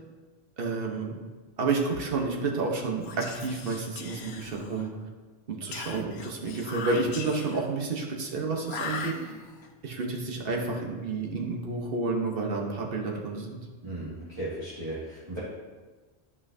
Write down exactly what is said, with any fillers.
Ähm, aber ich gucke schon ich blättere auch schon aktiv meistens in diesen Büchern rum, um zu schauen, ob das mir gefällt. Weil ich bin da schon auch 'n bisschen speziell, was das angeht. Ich würde jetzt nicht einfach irgendwie irgend 'n Buch holen, nur weil da 'n paar Bilder drin sind. Mhm, okay, verstehe. Und we